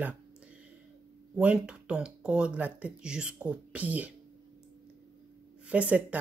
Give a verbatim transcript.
là. Oigne tout ton corps de la tête jusqu'aux pieds. Fais cette